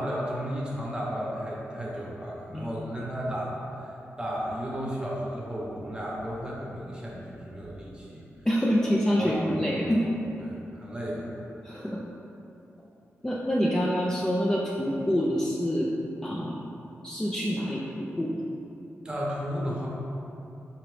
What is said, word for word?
整理长打不了太太久吧，可能我跟他打打一个多小时之后，我们俩都会很明显的就是没有力气，听上去很累。对，很累的。那那你刚刚说那个徒步你是啊、是去哪里徒步呢？啊，徒步的话。